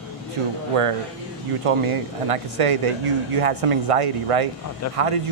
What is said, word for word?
to where you told me, and I could say that you, you had some anxiety, right? Oh, definitely. How did you